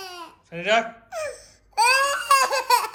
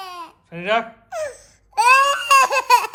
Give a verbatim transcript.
Sancak.